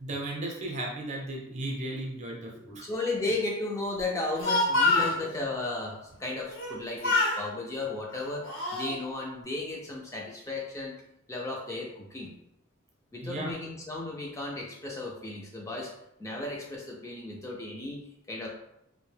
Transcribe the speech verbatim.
the vendors feel happy that they, he really enjoyed the food. So only they get to know that how much we love that uh, kind of food, like it's pav bhaji or whatever they know, and they get some satisfaction level of their cooking. Without Yeah, making sound, we can't express our feelings. The boys never express the feeling without any kind of